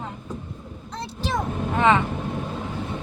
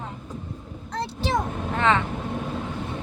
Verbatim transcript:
હા